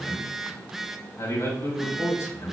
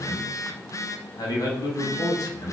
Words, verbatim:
Have you had good reports?